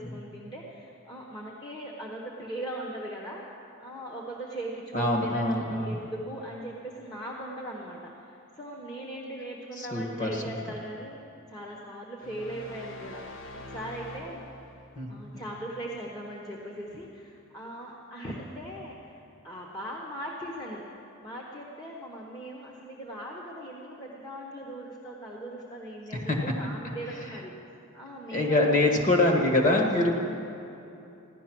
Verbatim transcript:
చేసుకొని తింటే ఆహ్, మనకి అదొక థ్రిల్‌గా ఉంటది గదా! ఆ! ఒకళ్ళతో చేపిచ్చుకొని అవును. తినడం అవును. అవును. ఎందుకు అని చెప్పేసి నాకుంటదనమాట. సో, నేనేంటి నేర్చుకుందామని ట్రై సూపర్. చేస్తా సూపర్. గానీ, చాలా సార్లు ఫెయిల్ అయిపోయాను కూడా. ఒకసారయితే ఆహ్, హుహు. చేపల ఫ్రై చేద్దామని చెప్పేసేసి ఆహ్, అంటే ఆహ్, బాగా మార్చేశాను. మార్చేత్తే మా మమ్మీ ఏమో "అసలు నీకు రాదు కదా! ఎందుకు ప్రతి దాంట్లో దూరుస్తావు, తల దూరుస్తావేంటి?" అని చెప్పేసి ఆమె తిడతన్నది. ఆ! ఇగ మేమనుకున్నాం నేర్చుకోవడానికే గదా! మీరు